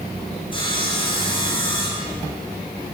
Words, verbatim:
(no speech)